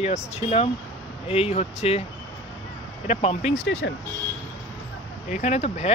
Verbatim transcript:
আসছিলাম এই হচ্ছে এটা পাম্পিং স্টেশন, এখানে তো ভ্যাট